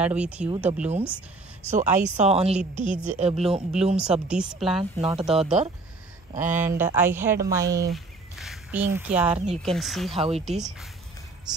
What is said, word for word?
shared with you the blooms. So I saw only these uh, blo blooms of this plant, not the other. And I had my pink yarn. You can see how it is.